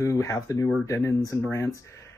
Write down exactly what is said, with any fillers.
who have the newer Denons and Morants,